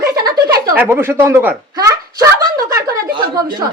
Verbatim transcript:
খাইছ না তুই খাইছ আর ভবিষ্যৎ অন্ধকার হ্যাঁ সব অন্ধকার করে দিছ ভবিষ্যৎ